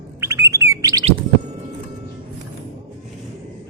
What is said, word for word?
(no speech)